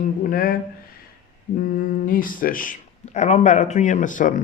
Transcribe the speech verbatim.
اینگونه نیستش. الان براتون یه مثال